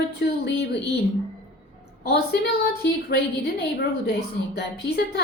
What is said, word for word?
to live in. A similarly graded neighborhood에 있으니까 비슷한